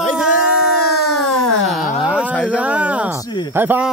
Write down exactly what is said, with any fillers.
하이파이브! 잘 잡아요, 역시. 하이파이브!